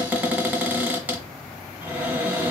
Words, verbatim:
(no speech)